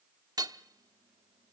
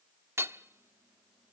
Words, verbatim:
(no speech)